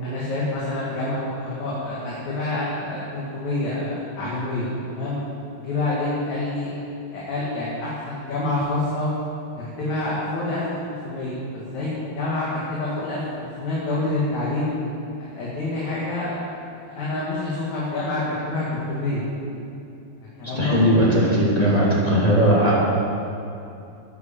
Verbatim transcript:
أنا شايف مثلًا جمع القاهرة أ تحت بقى أ الجمهورية التعليمية تمام، جه بعدين قال لي أقل يعني أحسن جامعة خاصة ترتيبها فوق الألف وخمسمية فإزاي جامعة ترتيبها فوق الألف وخمسمية بجودة التعليم تقدّم لي حاجة أنا مش هاشوفها في جامعة ترتيبها تلتمية فالكلام مستحيل برضه يبقى ترتيب جامعة القاهرة أعلى.